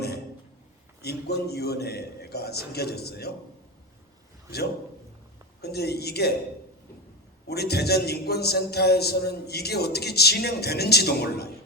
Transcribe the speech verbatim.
네, 인권위원회가 생겨졌어요. 그죠? 근데 이게 우리 대전 인권센터에서는 이게 어떻게 진행되는지도 몰라요.